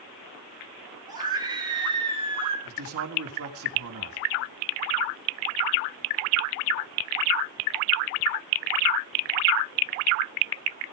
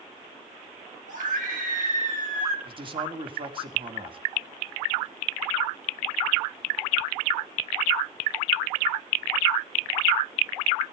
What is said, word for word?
His dishonor reflects upon us.